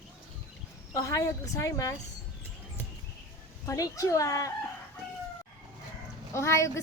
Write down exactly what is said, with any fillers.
おはようございます。こんにちは。おはようご